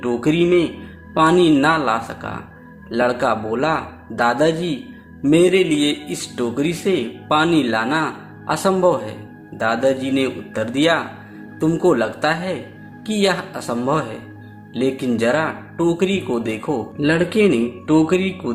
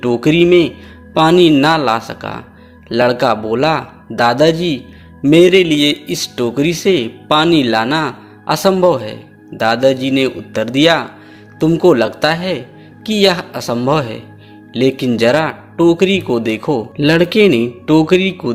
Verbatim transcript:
टोकरी में पानी ना ला सका। लड़का बोला, दादाजी मेरे लिए इस टोकरी से पानी लाना असंभव है। दादाजी ने उत्तर दिया, तुमको लगता है कि यह असंभव है, लेकिन जरा टोकरी को देखो। लड़के ने टोकरी को